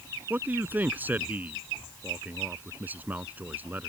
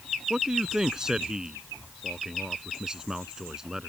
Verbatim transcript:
"What do you think?" said he, walking off with Missus Mountjoy's letter.